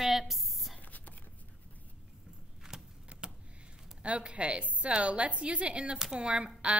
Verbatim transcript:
strips. Okay, so let's use it in the form